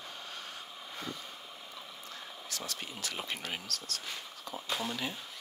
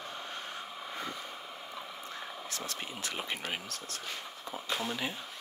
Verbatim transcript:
These must be interlocking rooms, that's quite common here.